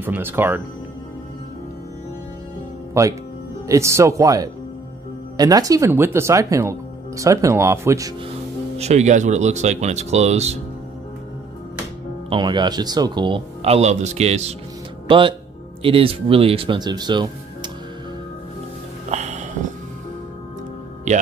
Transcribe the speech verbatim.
from this card. Like, it's so quiet. And that's even with the side panel side panel off, which I'll show you guys what it looks like when it's closed. Oh my gosh, it's so cool. I love this case. But it is really expensive, so